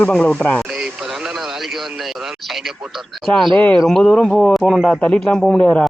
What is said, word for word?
விட்டுறேன். இப்பதான்டா நான் வேலைக்கு வந்தேன். சைனே போட்டு வந்தேன். டேய் ரொம்ப தூரம் போகணும்டா, தள்ளிட்டுலாம் போக முடியாதுடா.